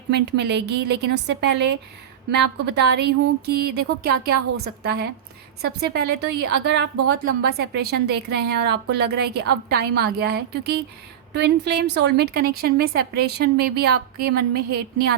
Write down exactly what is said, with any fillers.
Treatment मिलेगी। लेकिन उससे पहले मैं आपको बता रही हूँ कि देखो क्या क्या हो सकता है। सबसे पहले तो ये, अगर आप बहुत लंबा सेपरेशन देख रहे हैं और आपको लग रहा है कि अब टाइम आ गया है, क्योंकि ट्विन फ्लेम सोलमेट कनेक्शन में सेपरेशन में भी आपके मन में हेट नहीं आता